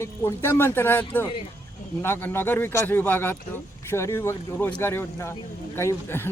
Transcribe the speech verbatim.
कोणत्या मंत्रालयातलं नगर विकास विभागात शहरी रोजगार योजना काही